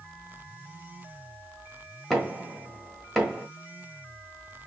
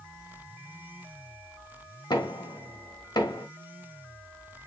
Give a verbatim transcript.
(no speech)